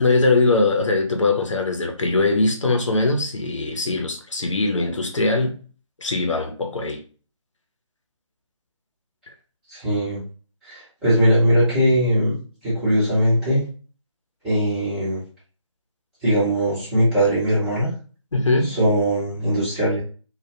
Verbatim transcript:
No, yo te lo digo, o sea, yo te puedo aconsejar desde lo que yo he visto más o menos, y sí, los, lo civil, lo industrial, sí va un poco ahí. Sí, pues mira, mira que, que curiosamente, eh, digamos, mi padre y mi hermana Ujú. son industriales.